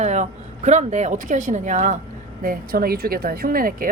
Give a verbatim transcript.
그런데 어떻게 하시느냐. 네, 저는 이 주에 다 흉내 낼게요.